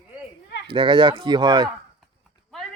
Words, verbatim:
দেখা যাক কি হয়।